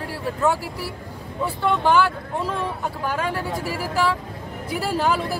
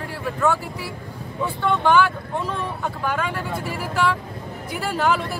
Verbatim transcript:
Withdraw की। उस तो बाद उन्होंने अखबारों के विच दे दिता, जिहदे नाल उहदे